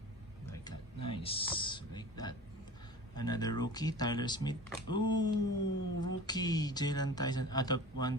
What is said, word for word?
Like that. Nice. Like that. Another rookie, Tyler Smith. Ooh, rookie, Jalen Tyson out of one